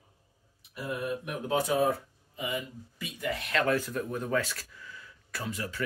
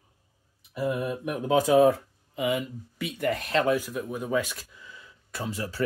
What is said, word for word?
uh, melt the butter and beat the hell out of it with a whisk. Comes up pretty